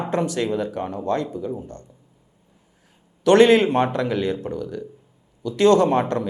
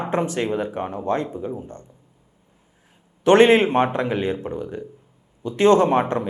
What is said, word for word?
மாற்றம் செய்வதற்கான வாய்ப்புகள் உண்டாகும். தொழிலில் மாற்றங்கள் ஏற்படுவது, உத்தியோக மாற்றம்